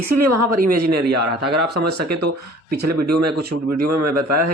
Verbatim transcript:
इसीलिए वहां पर इमेजिनरी आ रहा था। अगर आप समझ सके तो पिछले वीडियो में कुछ वीडियो में मैं बताया है